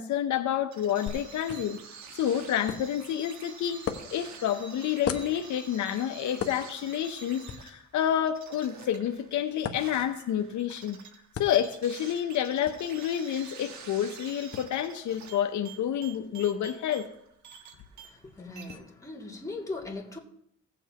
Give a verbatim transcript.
concerned about what they consume. So, transparency is the key. If properly regulated, nano encapsulations uh, could significantly enhance nutrition. So, especially in developing regions, it holds real potential for improving global health. Right. And returning to electro